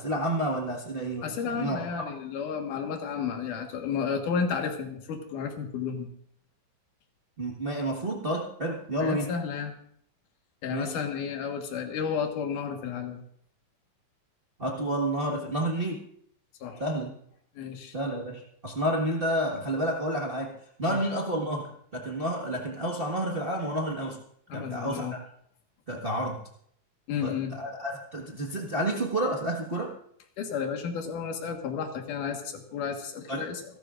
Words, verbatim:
اسئله عامه ولا اسئله ايه؟ اسئله عامه يعني اللي هو معلومات عامه يعني يعتبر انت عارفهم المفروض تكون عارفهم كلهم. ما المفروض. طيب حلو يلا حاجات بينا. سهله يعني. يعني ماشي. مثلا ايه اول سؤال، ايه هو اطول نهر في العالم؟ اطول نهر في نهر النيل. صح. سهله ماشي. سهله يا باشا. اصل نهر النيل ده خلي بالك اقول لك على حاجه، نهر النيل اطول نهر، لكن نهر لكن اوسع نهر في العالم هو نهر الامازون. ك- ابدا كاوسع اه. نهر ك- كعرض. طيب امم ت- ت- ت- عليك في الكوره، اسالك في الكوره. اسال يا باشا، انت اسال وانا اسالك فبراحتك يعني، عايز تسال كوره عايز تسال كده طيب اسال.